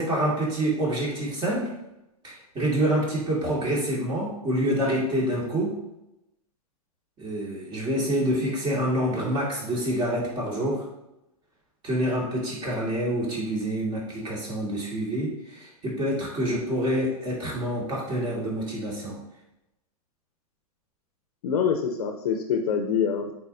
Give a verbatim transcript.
par un petit objectif simple, réduire un petit peu progressivement au lieu d'arrêter d'un coup. Euh, je vais essayer de fixer un nombre max de cigarettes par jour, tenir un petit carnet ou utiliser une application de suivi, et peut-être que je pourrais être mon partenaire de motivation. Non, mais c'est ça, c'est ce que tu as dit, hein.